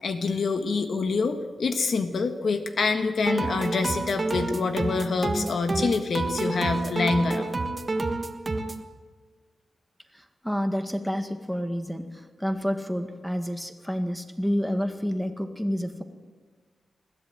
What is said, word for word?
Aglio e olio. It's simple, quick, and you can uh, dress it up with whatever herbs or chili flakes you have lying around. Uh, that's a classic for a reason. Comfort food as its finest. Do you ever feel like cooking is a fun?